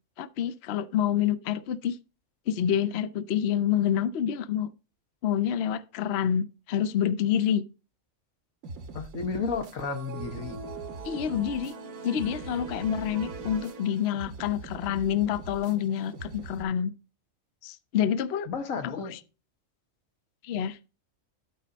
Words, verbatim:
Tapi kalau mau minum air putih, disediain air putih yang menggenang tuh dia nggak mau. Maunya lewat keran, harus berdiri. Ah, dia minumnya lewat keran berdiri? Iya, berdiri. Jadi dia selalu kayak merengek untuk dinyalakan keran, minta tolong dinyalakan keran. Dan itu pun aku, iya.